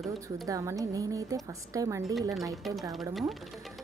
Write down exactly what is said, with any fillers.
చూద్దామని నేనైతే first time అండి ఇలా నైట్ టైం రావడము.